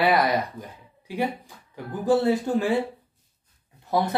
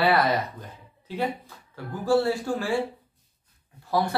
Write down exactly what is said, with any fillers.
आया हुआ है। ठीक है, तो गूगल नेक्स्ट में फंक्शन